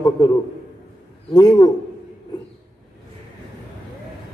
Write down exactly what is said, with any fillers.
ನೀವು